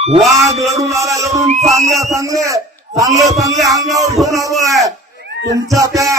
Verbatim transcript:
वाघ लढून आला, लढून चांगल्या चांगले चांगले चांगले अंगावर घेऊन आलो आहे तुमच्या त्या